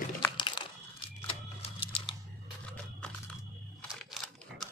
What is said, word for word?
(no speech)